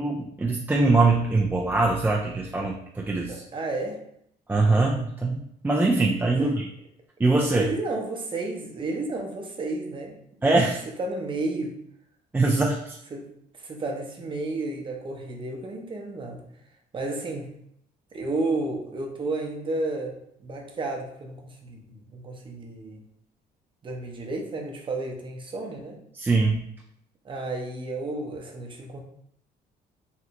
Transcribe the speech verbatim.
Eles têm um nome embolado, será que eles falam português? Ah, é? Aham, então, mas enfim, tá indo bem. E Eles você? não, vocês. Eles não, vocês, né? É, Você tá no meio. exato. Você, você tá nesse meio aí da corrida. Eu que não entendo nada. Mas assim, eu, eu tô ainda baqueado porque eu não consegui, não consegui dormir direito, né? Que eu te falei, eu tenho insônia, né? Sim. Aí eu, essa noite ficou.